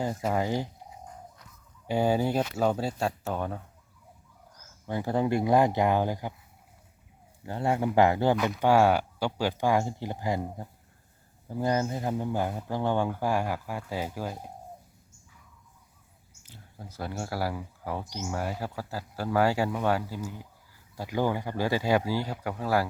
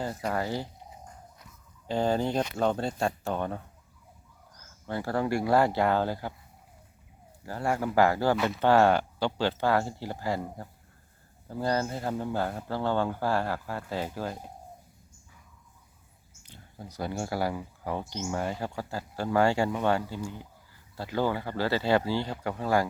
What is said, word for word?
สายแอร์นี่ก็เราไม่ได้ตัดต่อเนาะมันก็ต้องดึงลากยาวเลยครับแล้วลากลำบากด้วยเป็นฝ้าต้องเปิดฝ้าขึ้นทีละแผ่นครับทำงานให้ทำลำบากครับต้องระวังฝ้าหักฝ้าแตกด้วยคนสวนก็กำลังเผากิ่งไม้ครับเขาตัดต้นไม้กันเมื่อวานทีนี้ตัดโล่งนะครับเหลือแต่แถบนี้ครับกับข้างหลัง